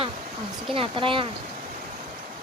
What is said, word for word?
Oh, sige na, try na.